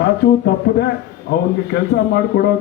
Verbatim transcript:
ಸಾಚು ತಪ್ಪದೆ ಅವನಿಗೆ ಕೆಲಸ ಮಾಡಿಕೊಡೋ